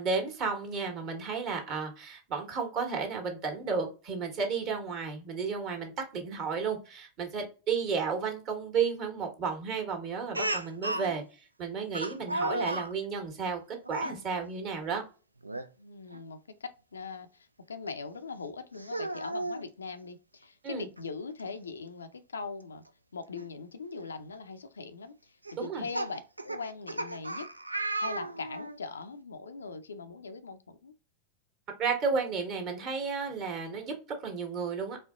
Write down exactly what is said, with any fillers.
Đếm xong nha, mà mình thấy là, ờ, vẫn không có thể nào bình tĩnh được thì mình sẽ đi ra ngoài, mình đi ra ngoài mình tắt điện thoại luôn. Mình sẽ đi dạo quanh công viên khoảng một vòng, hai vòng gì đó rồi bắt đầu mình mới về, mình mới nghĩ, mình hỏi lại là nguyên nhân sao, kết quả làm sao, như thế nào đó. Ừm, một cái cách, a, một cái mẹo rất là hữu ích luôn á. Vậy thì ở văn hóa Việt Nam đi, cái Ừm. việc giữ thể diện và cái câu mà "một điều nhịn, chín điều lành" nó là hay xuất hiện lắm. Vậy Đúng thì rồi. theo bạn cái quan niệm này giúp hay là cản trở mỗi người khi mà muốn giải quyết mâu thuẫn? Thật ra cái quan niệm này mình thấy á là nó giúp rất là nhiều người luôn á.